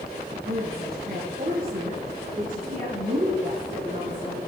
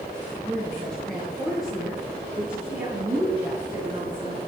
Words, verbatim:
We're the transformers here, which can't move fast enough, so